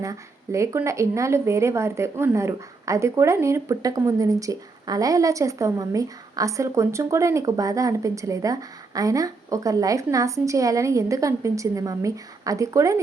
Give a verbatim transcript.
లేకుండా ఇన్నాళ్ళు వేరే వారిదే ఉన్నారు, అది కూడా నేను పుట్టక ముందు నుంచి. అలా ఎలా చేస్తావు మమ్మీ? అసలు కొంచెం కూడా నీకు బాధ అనిపించలేదా? అయినా ఒక లైఫ్ నాశనం చేయాలని ఎందుకు అనిపించింది మమ్మీ? అది కూడా